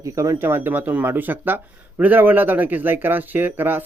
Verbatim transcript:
की कमेंटच्या माध्यमातून मांडू शकता. व्हिडिओ जर आवडला तर नक्कीच लाईक करा, शेअर करा.